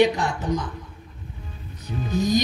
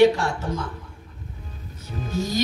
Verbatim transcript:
एक आत्मा